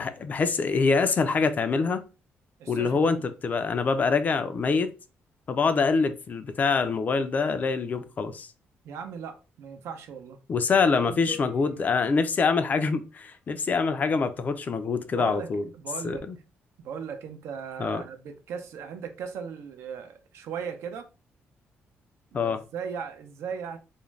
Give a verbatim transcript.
بحس هي اسهل حاجه تعملها. واللي استاذ. هو انت بتبقى، انا ببقى راجع ميت، فبقعد اقلب في البتاع الموبايل ده الاقي اليوم خلص. يا عم لا ما ينفعش والله. وسهله، مفيش بص، مجهود. آه، نفسي اعمل حاجه نفسي اعمل حاجه ما بتاخدش مجهود كده بقول على لك طول بس. بقول لك بقول لك انت اه. بتكس عندك كسل آه، شويه كده. اه. ازاي يعني ازاي يعني؟